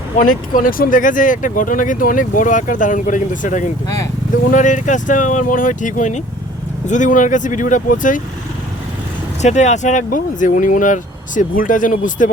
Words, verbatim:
অনেক কানেকশন দেখা যায় একটা ঘটনা কিন্তু অনেক বড় আকার ধারণ করে কিন্তু সেটা কিন্তু হ্যাঁ তো ওনার এই কাজটা আমার মনে হয় ঠিক হয়নি। যদি ওনার কাছে ভিডিওটা পৌঁছায় সেটাই আশা রাখবো যে উনি ওনার সে ভুলটা যেন বুঝতে